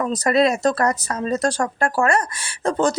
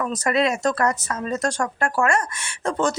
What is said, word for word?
সংসারের এত কাজ সামলে তো সবটা করা, তো প্রতি